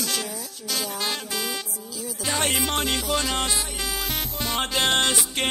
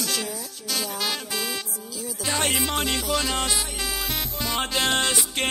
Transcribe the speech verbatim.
دايما يخونس ما داس